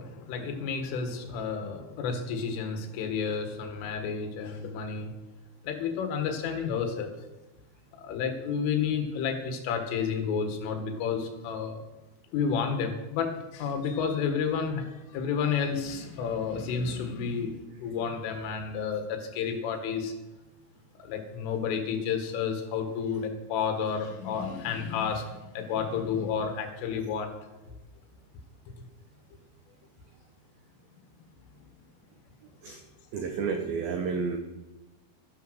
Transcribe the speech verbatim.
Like it makes us uh, rush decisions, careers, and marriage and money, like without understanding ourselves. Uh, like we need, like we start chasing goals not because uh, we want them, but uh, because everyone everyone else uh, seems to be want them. And uh, that scary part is uh, like nobody teaches us how to like pause or, or and ask like what to do or actually what. Definitely. I mean,